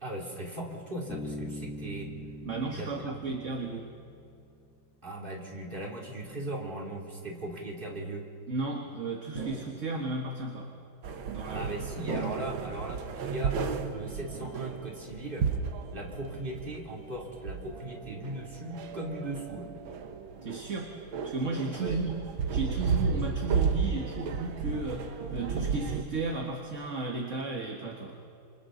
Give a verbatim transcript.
Ah bah, ce serait fort pour toi ça, parce que tu sais que Bah non, je suis t'es... pas t'as- propriétaire du coup. Ah bah tu as la moitié du trésor normalement, si t'es propriétaire des lieux. Non, euh, tout ce qui est sous terre ne m'appartient pas dans la Ah loi. bah si, alors là, alors là, il y a euh, sept cent un de Code civil, la propriété emporte la propriété du dessus comme du dessous. T'es sûr? Parce que moi j'ai Ouais. toujours, j'ai toujours, on m'a toujours dit, j'ai toujours cru que euh, tout ce qui est sous terre appartient à l'État et pas à toi.